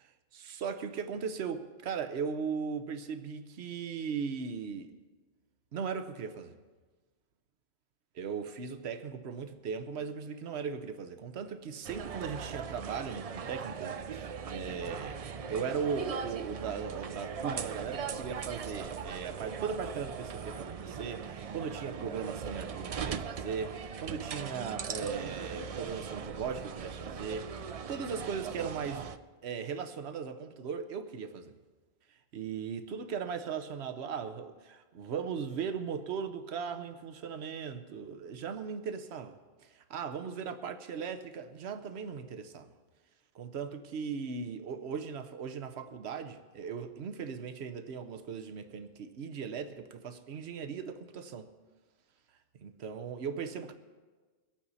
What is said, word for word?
Só que o que aconteceu? Cara, eu percebi que não era o que eu queria fazer. Eu fiz o técnico por muito tempo, mas eu percebi que não era o que eu queria fazer. Contanto que sempre quando a gente tinha trabalho em técnico, é, eu era o, o da, da turma da galera que queria fazer é, a parte, toda a parte que era do P C B para acontecer, quando eu tinha programação em arquivo eu queria fazer, quando eu tinha é, programação robótica eu queria fazer, todas as coisas que eram mais é, relacionadas ao computador eu queria fazer. E tudo que era mais relacionado a, ah, vamos ver o motor do carro em funcionamento, já não me interessava. Ah, vamos ver a parte elétrica, já também não me interessava. Contanto que ho- hoje na, hoje na faculdade, eu infelizmente ainda tenho algumas coisas de mecânica e de elétrica, porque eu faço engenharia da computação. Então, e eu percebo